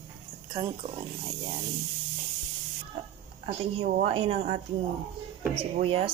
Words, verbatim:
kangkong. Ayan. Ating hiwain ang ating sibuyas.